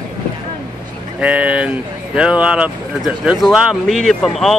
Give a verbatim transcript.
And there are a lot of there's a lot of media from all